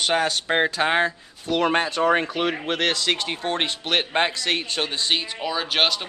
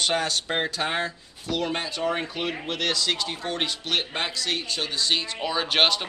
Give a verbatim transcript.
size spare tire. Floor mats are included with this sixty forty split back seat, so the seats are adjustable.